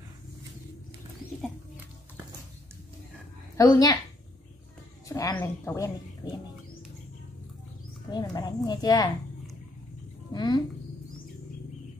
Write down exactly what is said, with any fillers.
hư nha. Xuống ăn này, cậu em đi, cậu em đi. Cậu em mình mà đánh nghe chưa? Ừ.